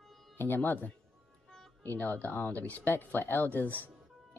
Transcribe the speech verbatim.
and your mother. You know, the um the respect for elders